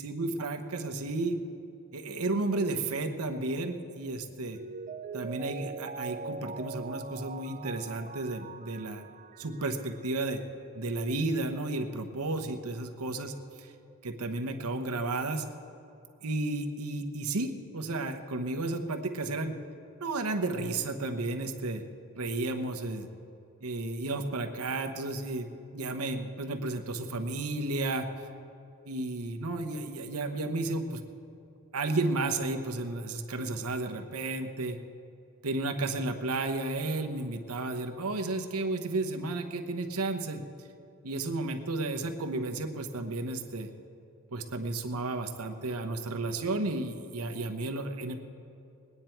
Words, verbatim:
Sí, muy francas, así. E e era un hombre de fe también, y, este, también ahí a ahí compartimos algunas cosas muy interesantes de de la su perspectiva de de la vida, ¿no? Y el propósito, esas cosas que también me quedaron grabadas. Y y y sí, o sea, conmigo esas pláticas eran no, eran de risa también, este, reíamos, eh, eh, íbamos para acá, entonces, eh, ya me pues, me presentó a su familia, y no, ya ya ya ya me hizo, pues, alguien más ahí, pues, en esas carnes asadas de repente. Tenía una casa en la playa, él me invitaba a decir: "Oye, ¿sabes qué? Voy este fin de semana, ¿qué? ¿Tienes chance?". Y esos momentos de esa convivencia, pues, también, este, pues, también sumaba bastante a nuestra relación y y a y a mí en lo en el